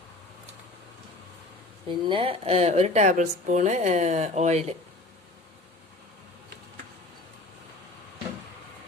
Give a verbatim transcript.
പിന്നെ ഒരു table spoon oil.